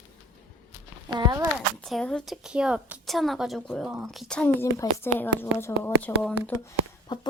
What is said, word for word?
여러분, 제가 솔직히요 귀찮아가지고요 귀차니즘 발생해가지고 저 저거 또 바쁘